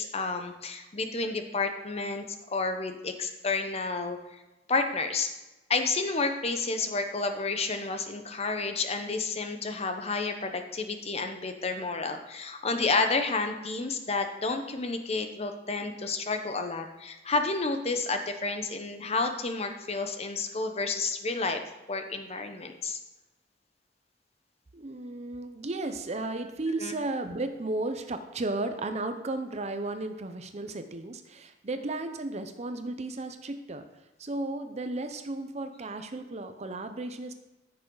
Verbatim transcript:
um, between departments or with external partners. I've seen workplaces where collaboration was encouraged and they seem to have higher productivity and better morale. On the other hand, teams that don't communicate will tend to struggle a lot. Have you noticed a difference in how teamwork feels in school versus real life work environments? Mm, yes, uh, it feels Mm, a bit more structured and outcome driven in professional settings. Deadlines and responsibilities are stricter, so there's less room for casual clo- collaboration